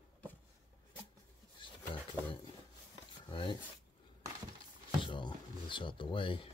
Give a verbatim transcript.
It's the back of it. Alright, so move this out the way.